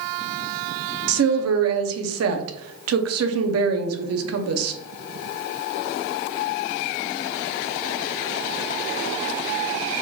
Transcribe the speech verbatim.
Silver, as he sat, took certain bearings with his compass.